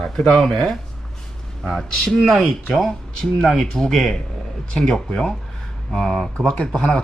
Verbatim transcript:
그 다음에 아, 침낭이 있죠. 침낭이 두 개 챙겼고요. 어, 그 밖에 또 하나가